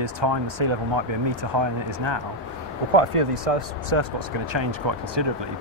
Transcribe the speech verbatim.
It's time the sea level might be a metre higher than it is now. Well, quite a few of these surf, surf spots are going to change quite considerably.